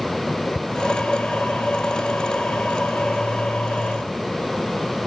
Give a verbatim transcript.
(no speech)